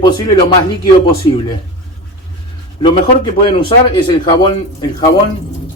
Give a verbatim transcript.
posible, lo más líquido posible. Lo mejor que pueden usar es el jabón, el jabón